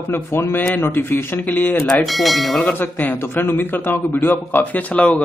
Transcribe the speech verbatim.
अपने फोन में नोटिफिकेशन के लिए लाइट को इनेबल कर सकते हैं। तो फ्रेंड उम्मीद करता हूँ कि वीडियो आपको काफी अच्छा लगा होगा।